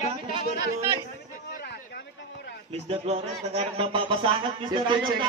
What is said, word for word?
Mister Flores, nagharap ng papasakat, Mister Ano.